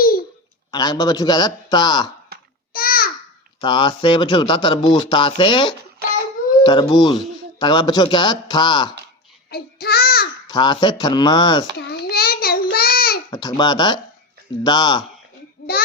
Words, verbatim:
Anak बच्चों क्या था? ता ता से बच्चों होता तरबूज, ता से तरबूज। ता के बाद बच्चों क्या है? था था से थर्मस। था के बाद आता है दा